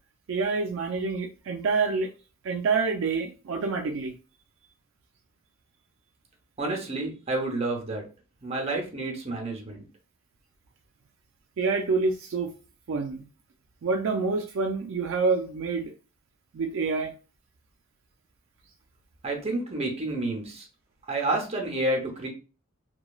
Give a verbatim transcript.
A I is managing entire entire day automatically. Honestly, I would love that. My life needs management. A I tool is so fun. What the most fun you have made with A I? I think making memes. I asked an A I to create